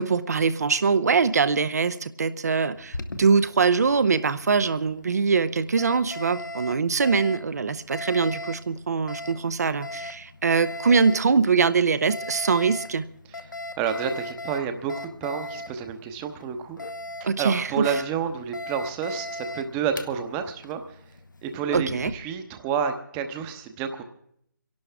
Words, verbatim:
Pour parler franchement, ouais, je garde les restes peut-être, heu, deux ou trois jours, mais parfois j'en oublie, heu, quelques-uns, tu vois? Pendant une semaine. Oh là là, c'est pas très bien du coup, je comprends je comprends ça là. Heu, combien de temps on peut garder les restes sans risque? Alors déjà, t'inquiète pas, il y a beaucoup de parents qui se posent la même question pour le coup. OK, Alors pour la ouf. viande ou les plats en sauce, ça peut être deux à trois jours max, tu vois? Et pour les légumes OK. cuits, trois à quatre jours si c'est bien court.